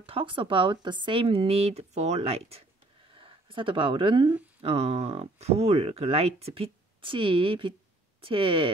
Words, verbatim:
talks about the same need for light. 사도 바울은 어, 불, 그 라이트, 빛이 빛의